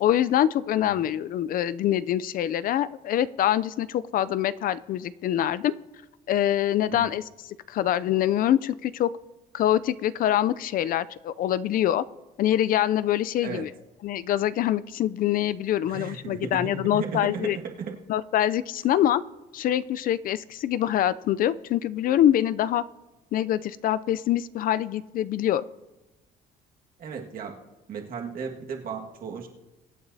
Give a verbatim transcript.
O yüzden çok önem veriyorum, eee, dinlediğim şeylere. Evet, daha öncesinde çok fazla metal müzik dinlerdim. Eee, Hı neden hı. eskisi kadar dinlemiyorum? Çünkü çok kaotik ve karanlık şeyler, eee, olabiliyor. Hani, yeri geldiğinde, böyle, şey gibi, Evet. hani, gaza gelmek için dinleyebiliyorum, hani, hoşuma giden ya da nostalji nostaljik için ama sürekli, sürekli eskisi gibi hayatımda yok. Çünkü biliyorum beni daha negatif, daha pesimist bir hâle getirebiliyor. Evet, ya, metalde bir de ba çoğu ş